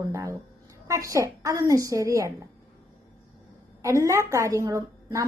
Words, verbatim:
ഉണ്ടാകും. പക്ഷെ അതൊന്നും ശരിയല്ല. എല്ലാ കാര്യങ്ങളും